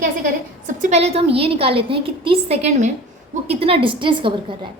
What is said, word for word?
कैसे करें, सबसे पहले तो हम ये निकाल लेते हैं कि तीस सेकंड में वो कितना डिस्टेंस कवर कर रहा है।